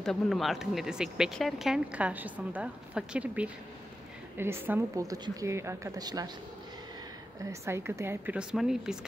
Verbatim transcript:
Adamın artık ne desek beklerken karşısında fakir bir ressamı buldu. Çünkü arkadaşlar saygıdeğer Pir Osmani biz